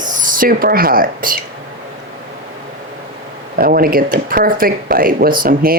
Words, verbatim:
super hot. I want to get the perfect bite with some ham.